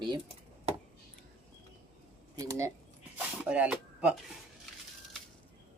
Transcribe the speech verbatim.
കുപ്പിയും പിന്നെ ഒരല്പം